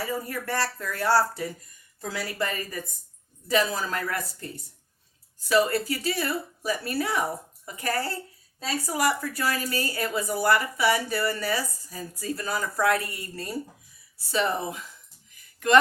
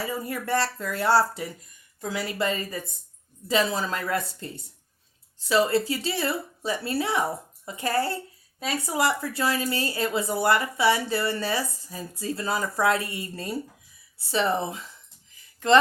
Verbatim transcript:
I don't hear back very often from anybody that's done one of my recipes. So if you do, let me know, okay? Thanks a lot for joining me. It was a lot of fun doing this, and it's even on a Friday evening. So